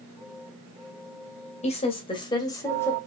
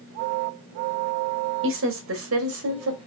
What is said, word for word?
He says the citizens of